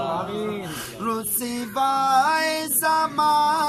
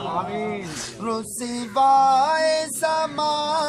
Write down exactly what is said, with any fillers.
Amin. Rusibai sama